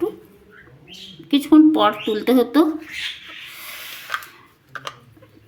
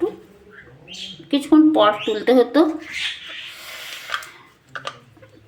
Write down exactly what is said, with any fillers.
কিছুক্ষণ পর তুলতে হতো।